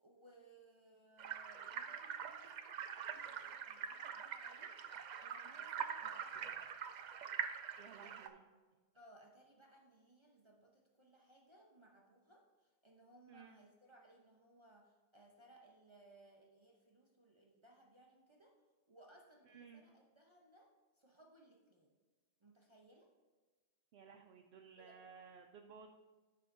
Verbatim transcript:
و اه اتاري بقى ان هي اللي ظبطت كل حاجه مع ابوها، ان هم مم. هيفتروا عليه ان هو آه، سرق ال- اللي هي الفلوس والذهب يعني وكده. واصلا اللي سرق مم. الذهب ده صحابه الاتنين، متخيله؟ يا لهوي، دول دول بوظوا.